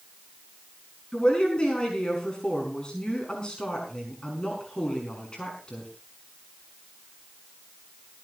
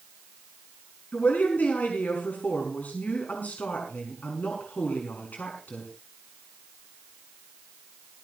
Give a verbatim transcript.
To William the idea of reform was new and startling and not wholly unattractive.